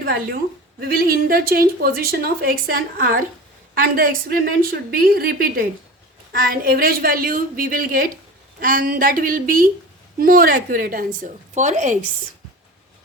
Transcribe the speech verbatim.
value, we will interchange position of x and r, and the experiment should be repeated, and average value we will get, and that will be more accurate answer for x.